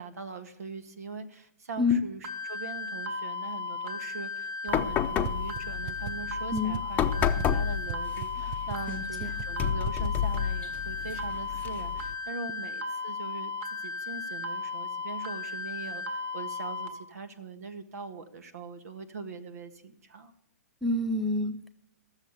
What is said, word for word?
达到老师的预期。因为像是嗯。是周边的同学，那很多都是英文的母语者，那他们说起来的嗯。话就更加地流利，那就是了解。整个流程下来也会非常地自然。但是我每次就是自己进行的时候，即便是我身边也有我的小组其他成员，但是到我的时候，我就会特别特别紧张。嗯。